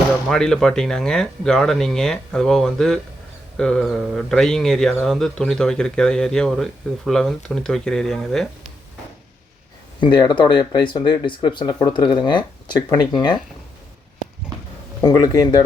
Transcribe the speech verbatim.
மாடியில் பார்த்தீங்கன்னாங்க கார்டனிங்கு அதுபோக வந்து ட்ரையிங் ஏரியா, அதாவது வந்து துணி துவைக்கிற ஏரியா. ஒரு இது ஃபுல்லாக வந்து துணி துவைக்கிற ஏரியாங்க இது. இந்த இடத்தோடைய ப்ரைஸ் வந்து டிஸ்கிரிப்ஷனில் கொடுத்துருக்குதுங்க, செக் பண்ணிக்கோங்க. உங்களுக்கு இந்த